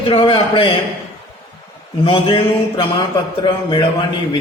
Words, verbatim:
મિત્રો હવે આપણે નોંધણીનું પ્રમાણપત્ર મેળવવાની